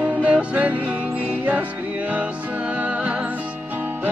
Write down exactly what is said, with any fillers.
Meus velhinhos e as crianças